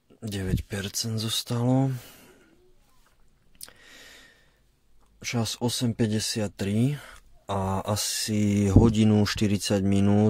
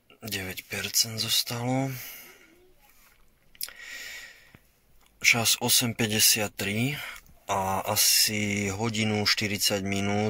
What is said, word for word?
deväť percent zostalo. Čas osem päťdesiattri a asi hodinu štyridsať minút